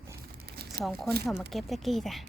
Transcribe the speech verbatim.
สองคนเขามาเก็บตะกี้จ้ะ